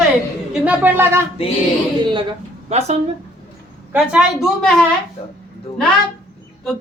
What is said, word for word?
कितना पेड़ लगा? तीन लगा। बात समझ में? कक्षाई दो में है ना